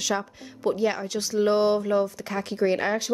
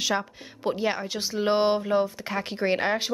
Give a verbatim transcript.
shop. But yeah, I just love love the khaki green. I actually